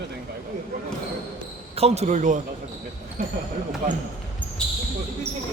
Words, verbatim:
카운트로 이거.